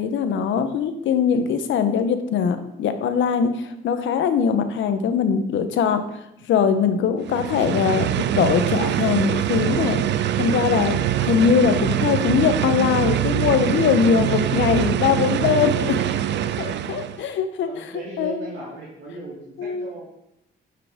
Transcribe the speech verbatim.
là nó trên những cái sàn giao dịch dạng online nó khá là nhiều mặt hàng cho mình lựa chọn, rồi mình cũng có thể là đổi trả hàng miễn phí này. Thành ra là hình như là cũng theo chứng nhận online cứ mua cũng nhiều nhiều một ngày ba bốn đơn.